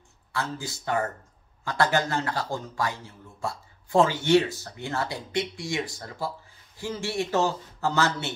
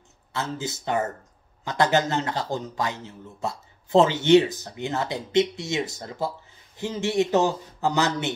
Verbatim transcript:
undisturbed. Matagal nang nakakonfine yung lupa. For years, sabihin natin, fifty years. Ano po? Hindi ito uh, man-made.